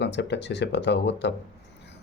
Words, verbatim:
Concept अच्छे से पता होगा तब।